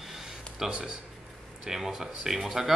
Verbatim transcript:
Entonces, seguimos, seguimos acá.